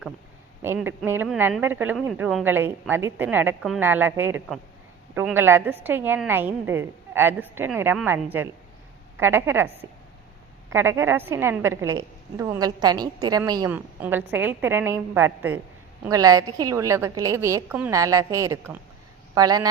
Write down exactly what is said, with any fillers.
மேலும் நண்பர்களும் இன்று உங்களை மதித்து நடக்கும் நாளாக இருக்கும். உங்கள் அதிர்ஷ்ட எண் ஐந்து, அதிர்ஷ்ட நிறம் மஞ்சள். கடகராசி. கடகராசி நண்பர்களே, இது உங்கள் தனித்திறமையும் உங்கள் செயல்திறனையும் பார்த்து உங்கள் அருகில் உள்ளவர்களே வியக்கும் நாளாக இருக்கும். பல